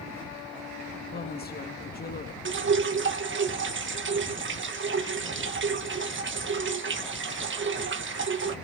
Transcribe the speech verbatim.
Oh, monsieur, Dieu.